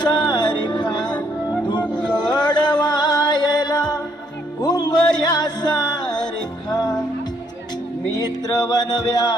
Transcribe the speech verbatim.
सारखा दुःख अडवायला कुंभऱ्या सारखा मित्र बनव्या